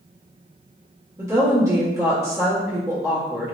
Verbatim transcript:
Though indeed thought silent people awkward,